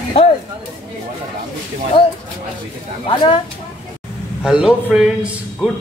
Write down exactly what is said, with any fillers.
hello friends, good